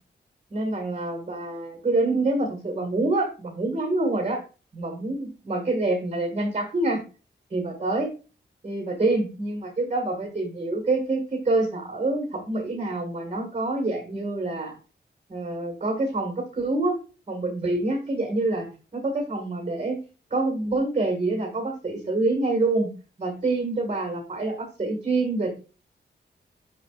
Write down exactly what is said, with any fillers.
Nên rằng là bà cứ đến nếu mà thực sự bà muốn á, bà muốn lắm luôn rồi đó, bà muốn mà cái đẹp là đẹp nhanh chóng nha, thì bà tới đi bà tiêm. Nhưng mà trước đó bà phải tìm hiểu cái cái cái cơ sở thẩm mỹ nào mà nó có dạng như là ờ, có cái phòng cấp cứu á, phòng bệnh viện á, cái dạng như là nó có cái phòng mà để có vấn đề gì đó là có bác sĩ xử lý ngay luôn, và tiêm cho bà là phải là bác sĩ chuyên về